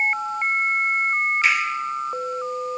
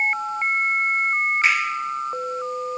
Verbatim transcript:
(no speech)